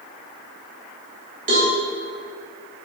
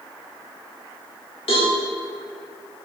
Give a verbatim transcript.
(no speech)